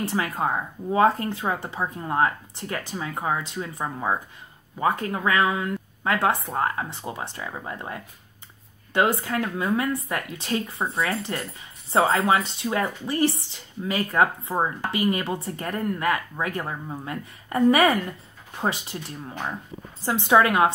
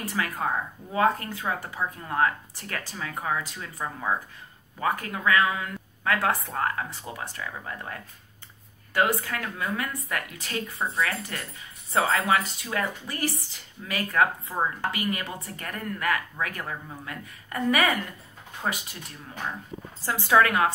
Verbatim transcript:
to my car, walking throughout the parking lot to get to my car to and from work, walking around my bus lot. I'm a school bus driver, by the way. Those kind of moments that you take for granted. So I want to at least make up for not being able to get in that regular moment and then push to do more. So I'm starting off